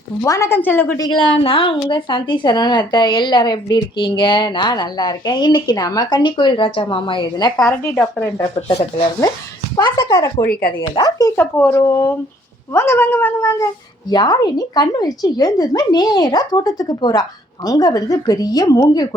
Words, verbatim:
வணக்கம் செல்ல குட்டிகளா, நான் உங்கள் சாந்தி சரணத்தை. எல்லோரும் எப்படி இருக்கீங்க? நான் நல்லா இருக்கேன். இன்றைக்கி நாம் கன்னிக்கோயில் ராஜா மாமா எழுதின கரடி டாக்டர் என்ற புத்தகத்திலேருந்து பாசக்கார கோழி கதையை தான் கேட்க போகிறோம். வாங்க வாங்க வாங்க வாங்க. யார் இனி கண்ணு வச்சு எழுந்ததுமே நேராக தோட்டத்துக்கு போகிறா. அங்கே வந்து பெரிய மூங்கில்